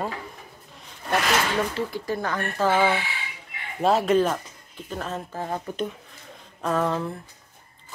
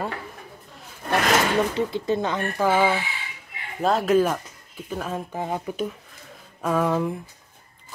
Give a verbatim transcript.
Tapi sebelum tu kita nak hantar lah gelap. Kita nak hantar apa tu? Um,